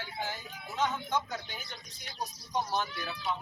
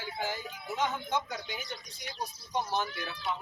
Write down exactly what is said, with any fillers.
लिखा है गुनाह हम तब करते हैं जब किसी एक वस्तु का मान दे रखा हो।